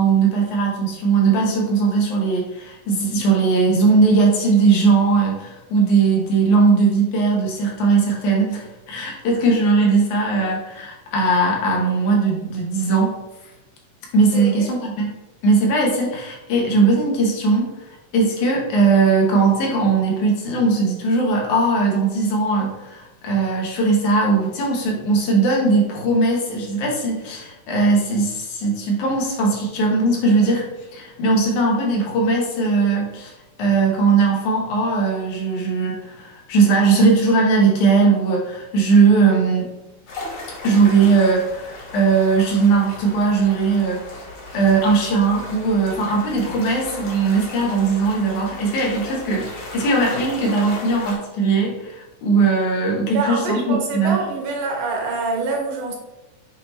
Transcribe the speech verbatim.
ou ne pas faire attention, ne pas se concentrer sur les, sur les ondes négatives des gens euh, ou des, des langues de vipère de certains et certaines. Peut-être que je leur ai dit ça euh, à, à mon moi de, de dix ans. Mais c'est des questions qu'on fait. Mais c'est pas facile. Et je me pose une question. Est-ce que euh, quand, quand on est petit, on se dit toujours « Oh, dans dix ans, euh, je ferai ça » ou on se, on se donne des promesses. Je sais pas si, euh, si, si tu penses, enfin si tu comprends ce que je veux dire, mais on se fait un peu des promesses euh, euh, quand on est enfant. « Oh, euh, je, je, je sais pas, je serai toujours amie avec elle » ou euh, « Je euh, j'aurai, euh, euh, je dis n'importe quoi, j'aurai... Euh, Euh, un chien, ou euh, enfin un peu des promesses où on espère dans dix ans les avoir. Est-ce qu'il y a quelque chose que. Est-ce qu'il y en a une que tu as retenue en particulier ou, euh, ou quelque bah, chose en fait, je pensais pas arriver là, à, à là où j'en